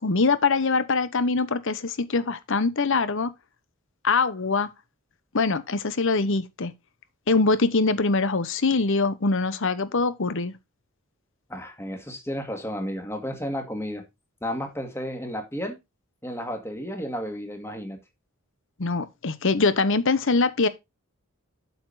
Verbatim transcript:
comida para llevar para el camino porque ese sitio es bastante largo, agua, bueno, eso sí lo dijiste, un botiquín de primeros auxilios, uno no sabe qué puede ocurrir. Ah, en eso sí tienes razón, amiga. No pensé en la comida. Nada más pensé en la piel, y en las baterías y en la bebida, imagínate. No, es que yo también pensé en la piel.